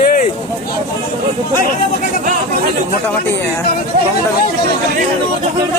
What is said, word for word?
মোটামুটি